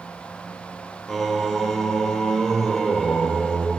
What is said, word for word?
Oh.